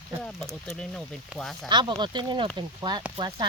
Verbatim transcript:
เพื่อบักโอโตเรโนเป็นผัวซะอ้าวบักโอโตเรโนเป็นผัวผัวซะ